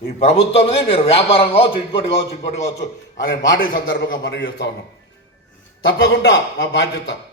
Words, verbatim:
ఈ ప్రభుత్వంది మీరు వ్యాపారం కావచ్చు, ఇంకోటి కావచ్చు ఇంకోటి కావచ్చు అనే మాట ఈ సందర్భంగా మనవి చేస్తా ఉన్నాం. తప్పకుండా మా బాధ్యత.